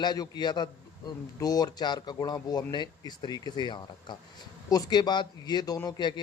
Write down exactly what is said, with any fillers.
जो किया था दो और चार का गुणा वो हमने इस तरीके से यहाँ रखा। उसके बाद ये दोनों क्या किया